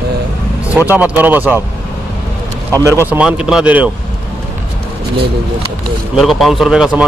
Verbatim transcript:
सोचा मत करो बस आप। अब मेरे को सामान कितना दे रहे हो? ले लीजिए सर, ले लीजिए। मेरे को पाँच सौ रुपये का सामान